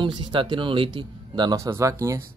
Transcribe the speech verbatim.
Vamos estar tirando leite das nossas vaquinhas.